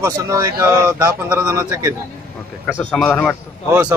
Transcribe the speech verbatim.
पासून एक दहा पंधरा जणांचे केले. ओके, कसं समाधान वाटतं? हो.